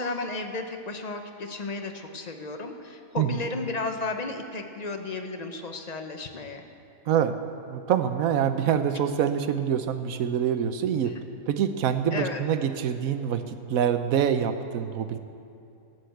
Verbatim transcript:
Ben evde tek başıma vakit geçirmeyi de çok seviyorum. Hı hı. Hobilerim biraz daha beni itekliyor diyebilirim sosyalleşmeye. Evet, tamam ya, yani bir yerde sosyalleşebiliyorsan, bir şeylere yarıyorsa iyi. Peki kendi başına Evet. geçirdiğin vakitlerde yaptığın hobi?